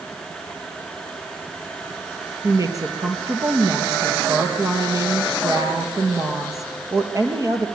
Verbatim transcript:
He makes a comfortable nest of bark lining, grass, and moss, or any other